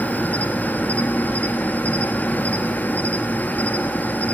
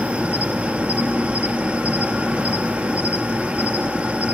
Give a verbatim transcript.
(no speech)